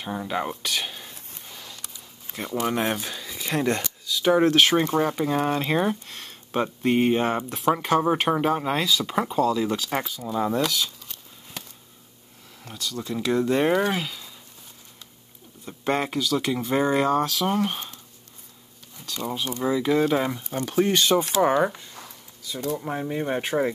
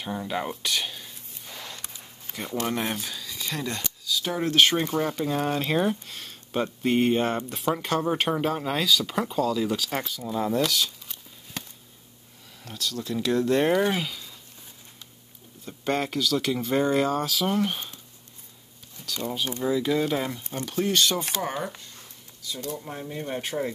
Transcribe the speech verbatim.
turned out. Got one I've kind of started the shrink wrapping on here, but the uh, the front cover turned out nice. The print quality looks excellent on this. That's looking good there. The back is looking very awesome. It's also very good. I'm I'm pleased so far. So don't mind me when I try to